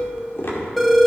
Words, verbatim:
(no speech)